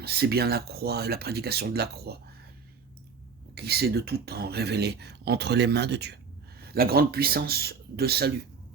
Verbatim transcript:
C'est bien la croix et la prédication de la croix qui s'est de tout temps révélée entre les mains de Dieu. La grande puissance de salut